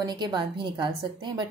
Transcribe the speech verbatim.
होने के बाद भी निकाल सकते हैं, बट